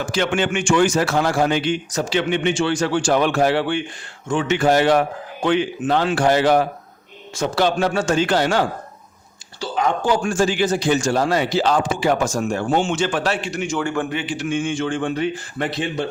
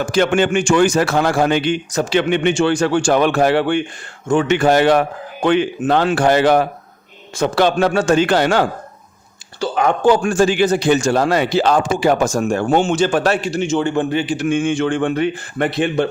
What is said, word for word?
सबकी अपनी अपनी चॉइस है खाना खाने की, सबकी अपनी अपनी चॉइस है। कोई चावल खाएगा, कोई रोटी खाएगा, कोई नान खाएगा, सबका अपना अपना तरीका है ना। तो आपको अपने तरीके से खेल चलाना है कि आपको क्या पसंद है। वो मुझे पता है कितनी जोड़ी बन रही है, कितनी नहीं जोड़ी बन रही, मैं खेल